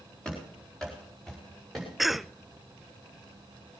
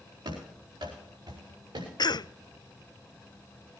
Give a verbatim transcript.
(no speech)